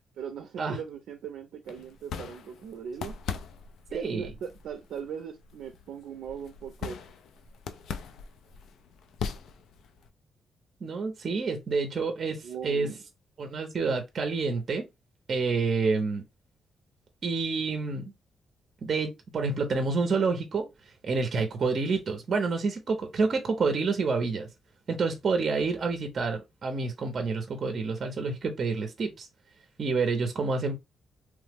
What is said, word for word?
pero no sé ah. lo suficientemente caliente para un cocodrilo. Sí. Tal, tal, tal vez me pongo un modo un poco... No, sí, de hecho es, wow. es una ciudad caliente. Eh, y, de, por ejemplo, tenemos un zoológico en el que hay cocodrilitos. Bueno, no sé si... Coco, creo que cocodrilos y babillas. Entonces podría ir a visitar a mis compañeros cocodrilos al zoológico y pedirles tips. Y ver ellos cómo hacen